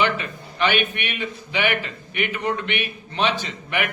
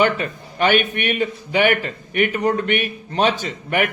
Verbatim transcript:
But I feel that it would be much better